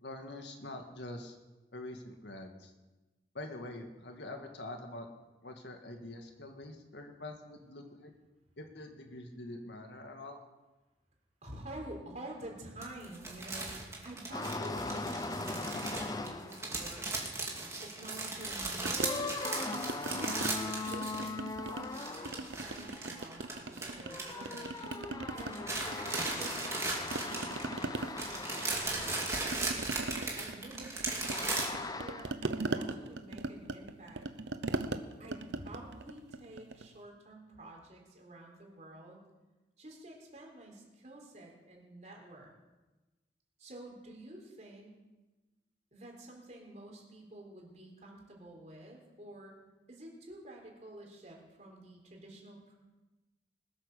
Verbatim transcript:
Learners, not just a recent grads. By the way, have you ever thought about what your ideal skill-based career path would look like if the degrees didn't matter at all? Oh, all the time, you know. I think technology would make an impact. I'd probably take short-term projects around the world just to expand my skill set and network. So, do you think that's something most people would be comfortable with, or is it too radical a shift from the traditional